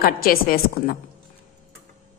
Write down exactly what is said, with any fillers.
Cut చేసి వేసుకుందాం.